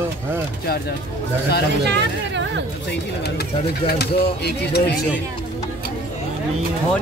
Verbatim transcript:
charger सारा सही लगा लो साढ़े चार सौ एक ही